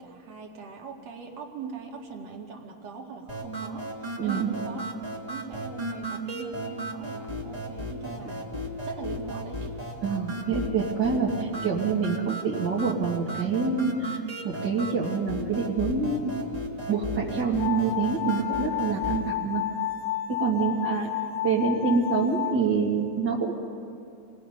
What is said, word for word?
cả hai cái op cái op cái option mà em chọn là có hoặc là không có. Nếu mà không có thì nó sẽ ok, còn nếu như không có là rất là linh hoạt đấy chị. À, tuyệt quá rồi, kiểu như mình không bị bó buộc vào một cái một cái kiểu như là một cái định hướng buộc phải theo như thế thì nó cũng rất là căng thẳng mà. Thế còn những à, về bên sinh sống thì nó cũng